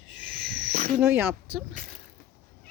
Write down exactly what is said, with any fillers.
Şunu yaptım.